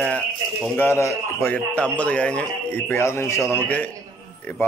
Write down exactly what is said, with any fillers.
പൊങ്കാല ഇപ്പോൾ എട്ട് അമ്പത് കഴിഞ്ഞ് ഇപ്പോൾ യാതൊരു നിമിഷം നമുക്ക്